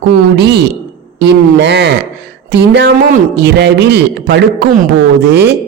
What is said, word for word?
கூடி. இன்ன தினமும் இரவில் படுக்கும்போது